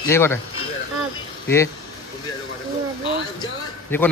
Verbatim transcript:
ये कौन है? ये ये कौन